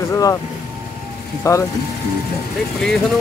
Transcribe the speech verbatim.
ਇਸ ਦਾ sir police ਨੂੰ